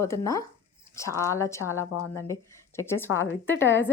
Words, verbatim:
పోతున్నా చాలా చాలా బాగుందండి. చెక్ చేసి విత్ టైర్స్